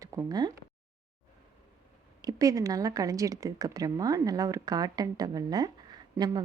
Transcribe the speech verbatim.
எடுத்துக்கோங்க. இப்போ இது நல்லா களைஞ்சி எடுத்ததுக்கப்புறமா நல்லா ஒரு காட்டன் டவலில் நம்ம